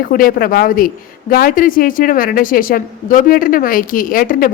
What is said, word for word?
കൂടിയ പ്രഭാവതി ഗായത്രി ചേച്ചിയുടെ മരണശേഷം ഗോപിയേട്ടന്റെ മയക്കി ഏട്ടന്റെ